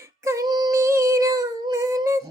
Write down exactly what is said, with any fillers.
കണ്ണീരാ